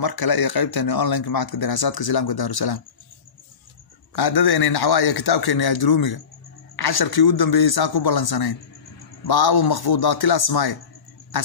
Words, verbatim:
markale iyo qaybtani online macadka daraasaadka islaamka Daarusalaam qaadadeena naxwaaya kitaabkeena ajruumiga casharkii u dambeeyay saa ku balansaneen baabu makhfuudatil asmaa